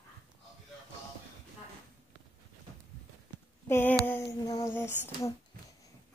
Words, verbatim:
Beh, no, adesso